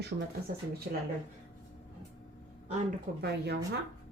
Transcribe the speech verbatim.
ሹ መጠንሰስ እንችላለን። አንድ ኩባያ ውሃ